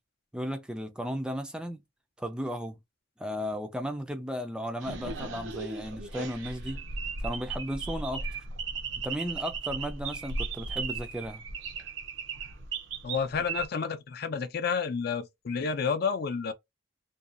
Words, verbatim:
يقول لك القانون ده مثلا تطبيقه اهو. آه وكمان غير بقى العلماء بقى طبعا زي اينشتاين والناس دي كانوا بيحبسونا اكتر. انت مين اكتر مادة مثلا كنت بتحب تذاكرها؟ هو فعلا اكتر ماده كنت بحب اذاكرها ال- في الكليه رياضه،